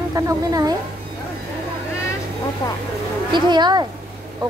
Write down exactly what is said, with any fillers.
Con không cái này. Chị Thùy ơi. Ủa